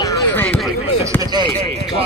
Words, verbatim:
Favorite, six to eight.